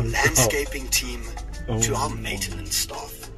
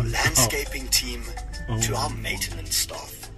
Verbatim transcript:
landscaping team oh. to our maintenance staff.